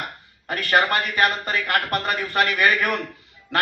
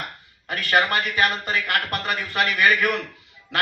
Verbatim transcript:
आणि शर्माजी त्यानंतर एक आठ पंधरा दिवसांनी वेळ घेऊन